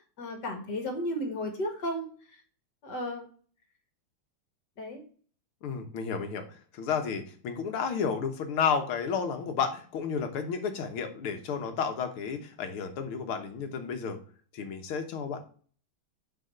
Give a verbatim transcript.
Ờ, cảm thấy giống như mình hồi trước không? Ờ. Đấy. Ừm, mình hiểu, mình hiểu. Thực ra thì mình cũng đã hiểu được phần nào cái lo lắng của bạn, cũng như là cái những cái trải nghiệm để cho nó tạo ra cái ảnh hưởng tâm lý của bạn đến như tân bây giờ. Thì mình sẽ cho bạn